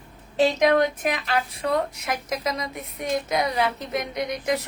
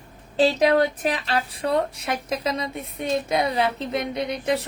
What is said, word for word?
এটা হচ্ছে আটশো ষাট টাকা না দিচ্ছি, এটা রাখি ব্যান্ডের, এটা